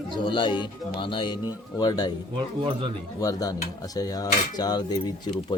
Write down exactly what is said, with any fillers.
झोलाई, मानायनी, वरडाई, वर्धानी अशा ह्या चार देवीची रूपं